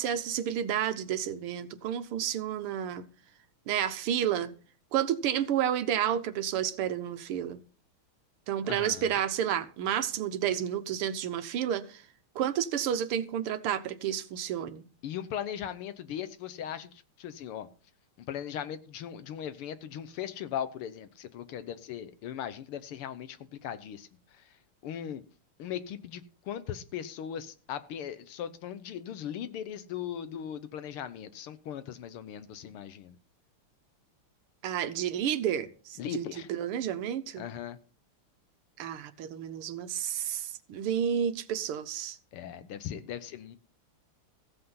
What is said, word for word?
a acessibilidade desse evento, como funciona, né, a fila, quanto tempo é o ideal que a pessoa espere numa fila. Então, para ela Ah, esperar, sei lá, um máximo de dez minutos dentro de uma fila, quantas pessoas eu tenho que contratar para que isso funcione? e um planejamento desse, você acha que, tipo assim, ó, um planejamento de um, de um evento, de um festival, por exemplo, que você falou que deve ser, eu imagino que deve ser realmente complicadíssimo. Um, uma equipe de quantas pessoas, ape- só tô falando de- dos líderes do, do, do planejamento, são quantas mais ou menos você imagina? Ah, de líder, de, de Líder. planejamento? Aham. Ah, pelo menos umas vinte pessoas. É, deve ser, deve ser